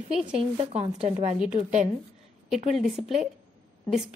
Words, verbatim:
If we change the constant value to ten, it will display display